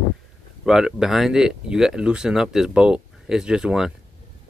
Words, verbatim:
Right behind it, you got loosen up this bolt. It's just one.